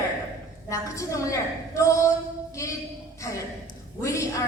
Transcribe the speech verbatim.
나 그치 동물 don't get tired. We are